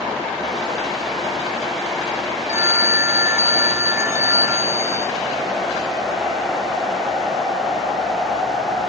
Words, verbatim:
(no speech)